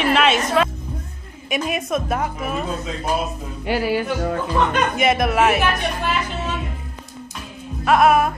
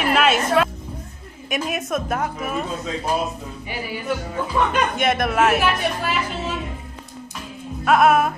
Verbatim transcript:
Nice, right? In here so dark though. We're gonna say Boston. It is dark. Yeah, the light. You got your flash on? Uh-uh.